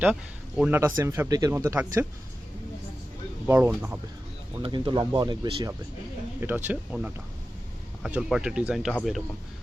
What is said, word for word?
একটা। ওড়নাটা সেম ফ্যাব্রিকের মধ্যে থাকছে, বড় ওড়না হবে, ওড়না কিন্তু লম্বা অনেক বেশি হবে। এটা হচ্ছে ওড়নাটা, আঁচল পার্টের ডিজাইনটা হবে এরকম।